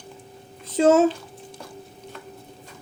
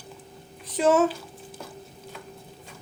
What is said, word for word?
Все.